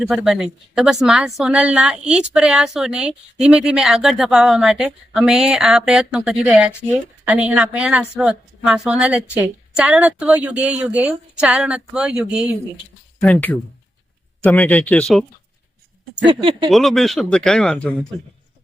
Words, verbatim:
નિર્ભર બને. તો બસ મા સોનલના એ જ પ્રયાસોને ધીમે ધીમે આગળ ધપાવવા માટે અમે આ પ્રયત્નો કરી રહ્યા છીએ અને એના પ્રેરણા સ્ત્રોત મા સોનલ જ છે. ચારણત્વ યુગે યુગે, ચારણત્વ યુગે યુગે. Thank you. તમે કઈ કહેશો? બોલો બે શબ્દ, કઈ વાંધો નથી.